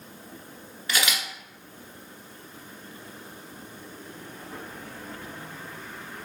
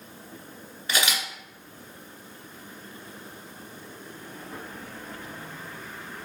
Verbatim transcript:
(no speech)